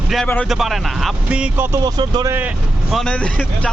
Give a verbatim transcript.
Driver হইতে পারে না। আপনি কত বছর ধরে মানে